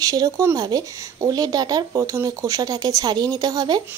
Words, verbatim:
সেরকমভাবে ওলের ডাঁটার প্রথমে খোসাটাকে ছাড়িয়ে নিতে হবে।